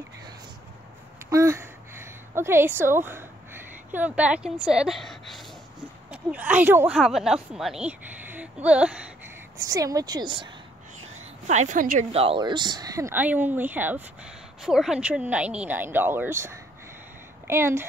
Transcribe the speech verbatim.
Uh, okay, so he went back and said, I don't have enough money. The sandwich is five hundred dollars, and I only have four hundred ninety-nine dollars. And